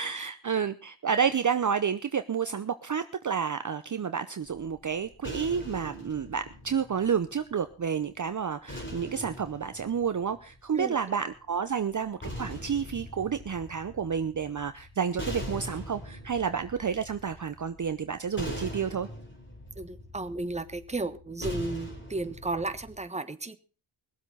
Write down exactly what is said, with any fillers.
Ừm, ở đây thì đang nói đến cái việc mua sắm bộc phát, tức là, ờ, khi mà bạn sử dụng một cái quỹ mà, ừm, bạn chưa có lường trước được về những cái mà những cái sản phẩm mà bạn sẽ mua, đúng không? Không biết Ừm. là bạn có dành ra một cái khoản chi phí cố định hàng tháng của mình để mà dành cho cái việc mua sắm không? Hay là bạn cứ thấy là trong tài khoản còn tiền thì bạn sẽ dùng để chi tiêu thôi? Ừm, ờ, mình là cái kiểu dùng tiền còn lại trong tài khoản để chi.